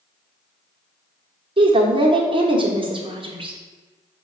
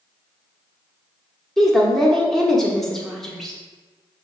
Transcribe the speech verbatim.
She's the living image of Missus Rogers.